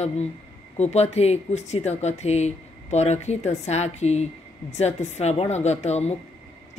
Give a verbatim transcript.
को पथे कुश्चित कथे परखे त साखी जत श्रवणगत मुक्ति